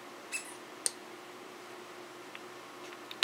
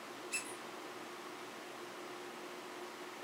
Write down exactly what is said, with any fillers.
(no speech)